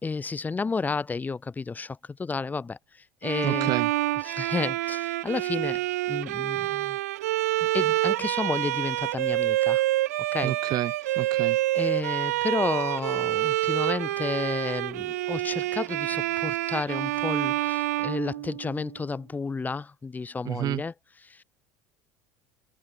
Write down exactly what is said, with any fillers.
E si so innamorate, io ho capito, shock totale, vabbè. Okay. Ehm, eh, alla fine, mhmm, e anche sua moglie è diventata mia amica, okay? Okay, okay. Ehm, però ultimamente, mhmm, ho cercato di sopportare un po' l ehm, l'atteggiamento da bulla di sua Mh-mh. moglie